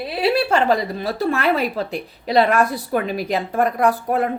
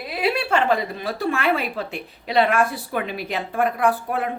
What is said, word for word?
ఏమీ పర్వాలేదు, మొత్తం మాయమైపోతాయి. ఇలా రాసేసుకోండి, మీకు ఎంతవరకు రాసుకోవాలంటే